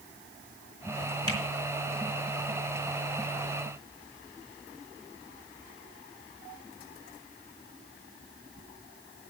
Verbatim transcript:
(no speech)